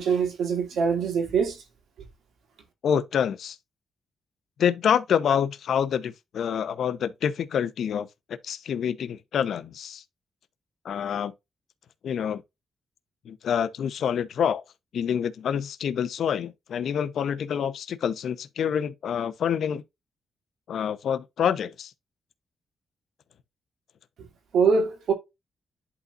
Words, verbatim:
Any specific challenges they faced? Oh, tons. They talked about how the dif- uh, about the difficulty of excavating tunnels, uh, you know, uh, through solid rock, dealing with unstable soil, and even political obstacles in securing uh, funding uh, for projects. Pol-